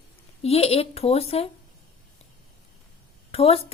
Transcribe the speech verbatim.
ये एक ठोस है। ठोस